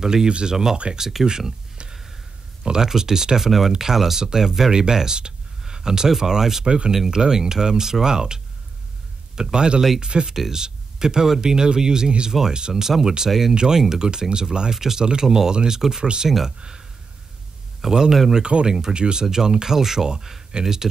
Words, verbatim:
believes is a mock execution. Well, that was Di Stefano and Callas at their very best, and so far I've spoken in glowing terms throughout. But by the late fifties, Pippo had been overusing his voice, and some would say enjoying the good things of life just a little more than is good for a singer. A well-known recording producer, John Culshaw, in his